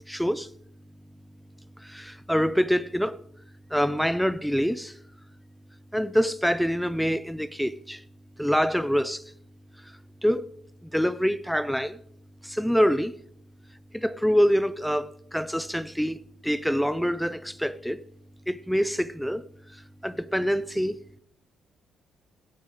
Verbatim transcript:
shows a repeated, you know, uh, minor delays, and this pattern, you know, may indicate the larger risk to delivery timeline. Similarly, if approval, you know, uh, consistently take a longer than expected, it may signal a dependency